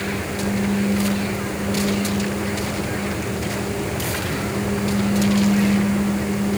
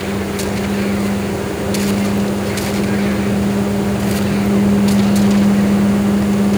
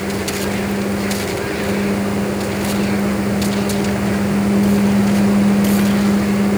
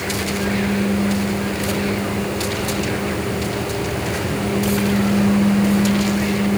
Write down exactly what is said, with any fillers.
(no speech)